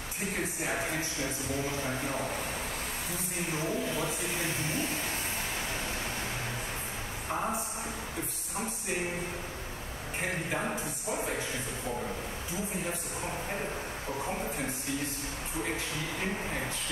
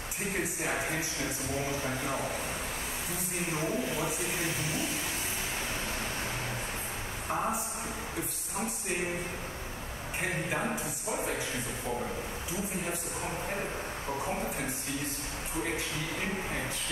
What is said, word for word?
tickets their attention at the moment right now. Do they know what they can do? Ask if something can be done to solve actually the problem. Do we have the competencies to actually impact